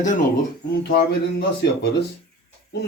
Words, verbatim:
Neden olur? Bunun tamirini nasıl yaparız? Bunu